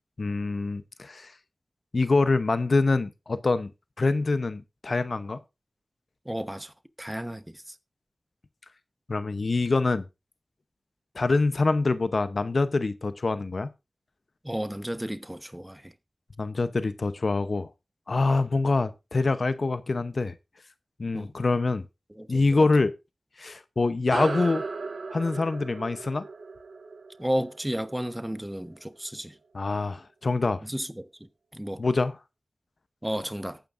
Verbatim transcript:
음, 이거를 만드는 어떤 브랜드는 다양한가? 어, 맞아. 다양하게 있어. 그러면 이거는 다른 사람들보다 남자들이 더 좋아하는 거야? 어, 남자들이 더 좋아해. 남자들이 더 좋아하고, 아, 뭔가 대략 알 것 같긴 한데, 음, 어, 그러면 맞아, 맞아. 이거를 뭐 야구 하는 사람들이 많이 쓰나? 어, 굳이 야구하는 사람들은 무조건 쓰지. 아, 안 정답. 쓸 수가 없지. 뭐, 모자? 어, 정답.